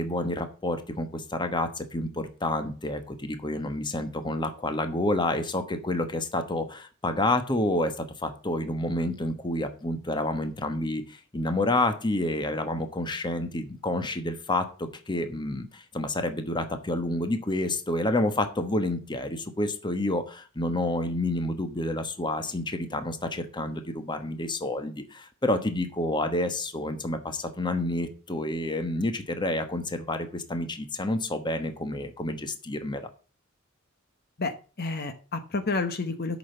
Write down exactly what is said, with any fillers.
buoni rapporti con questa ragazza è più importante. Ecco, ti dico, io non mi sento con l'acqua alla gola e so che quello che è stato pagato è stato fatto in un momento in cui appunto eravamo entrambi innamorati e eravamo conscienti consci del fatto che, mhmm, insomma sarebbe durata più a lungo di questo e l'abbiamo fatto volentieri. Su questo io non ho il minimo dubbio della sua sincerità, non sta cercando di rubarmi dei soldi. Però ti dico adesso, insomma, è passato un annetto e, mhmm, io ci terrei a conservare questa amicizia, non so bene come come gestirmela. Beh, ehm, a proprio alla luce di quello